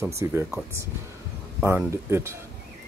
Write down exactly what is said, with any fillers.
some severe cuts, and it